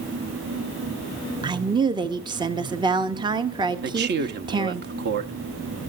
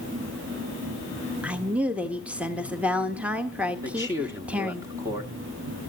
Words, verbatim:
I knew they'd each send us a valentine, cried They Keith, cheered him to tearing... left the court.